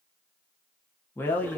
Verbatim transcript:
Well, you